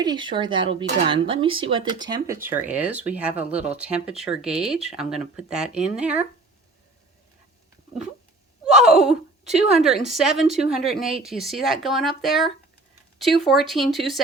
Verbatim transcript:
Pretty sure that'll be done. Let me see what the temperature is. We have a little temperature gauge. I'm going to put that in there. Whoa! two hundred seven, two hundred eight. Do you see that going up there? two fourteen, two seventeen.